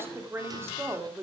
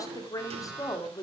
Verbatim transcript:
the grinning skull of the